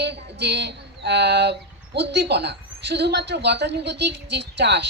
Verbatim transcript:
যে উদ্দীপনা শুধুমাত্র গতানুগতিক যে চাষ